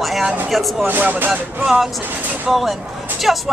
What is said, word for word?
and gets along well with other dogs and people, and just